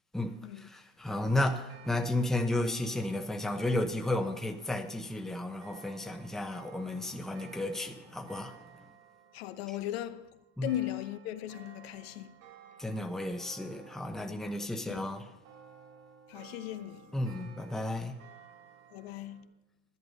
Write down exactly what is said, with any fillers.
嗯，好，那那今天就谢谢你的分享，我觉得有机会我们可以再继续聊，然后分享一下我们喜欢的歌曲，好不好？好的，我觉得跟你聊音乐非常的开心。真的，我也是。好，那今天就谢谢喽。好，谢谢你。嗯，拜拜。拜拜。